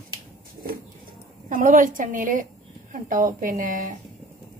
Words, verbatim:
നമ്മൾ വെളിച്ചെണ്ണയിൽ കേട്ടോ പിന്നെ